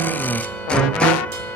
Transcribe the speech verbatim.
(no speech)